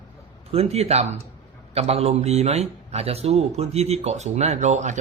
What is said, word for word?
พื้นที่ต่ำกำบังลมดีไหมอาจจะสู้พื้นที่ที่เกาะสูงได้เราอาจจะ